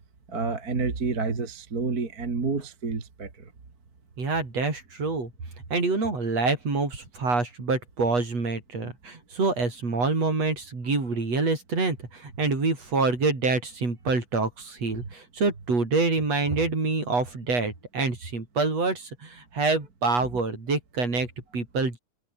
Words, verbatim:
Uh, energy rises slowly and moods feels better. Yeah, that's true. And you know, life moves fast, but pause matter. So, a small moments give real strength, and we forget that simple talks heal. So, today reminded me of that, and simple words have power. They connect people